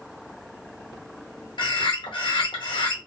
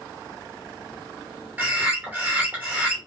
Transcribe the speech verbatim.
(no speech)